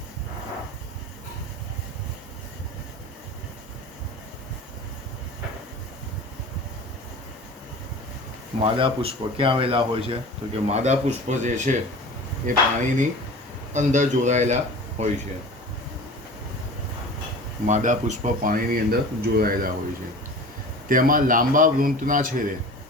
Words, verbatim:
માદા પુષ્પ ક્યાં આવેલા હોય છે? તો કે માદા પુષ્પ જે છે એ પાણીની અંદર જોડાયેલા હોય છે. માદા પુષ્પ પાણીની અંદર જોડાયેલા હોય છે. તેમાં લાંબા વૃંતના છેડે